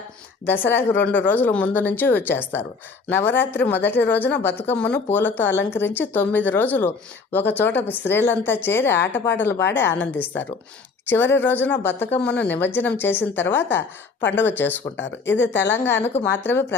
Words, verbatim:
దసరాకు రెండు రోజుల ముందు నుంచి చేస్తారు. నవరాత్రి మొదటి రోజున బతుకమ్మను పూలతో అలంకరించి తొమ్మిది రోజులు ఒక చోట స్త్రీలంతా చేరి ఆటపాటలు పాడి ఆనందిస్తారు. చివరి రోజున బతుకమ్మను నిమజ్జనం చేసిన తర్వాత పండుగ చేసుకుంటారు. ఇది తెలంగాణకు మాత్రమే